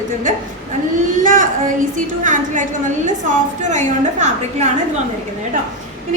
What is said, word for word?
നല്ല easy to handle ആയിട്ടുള്ള നല്ല സോഫ്റ്റ് റയോണിൻ്റെ ഫാബ്രിക്കിലാണ് ഇത് വന്നിരിക്കുന്നത് കേട്ടോ.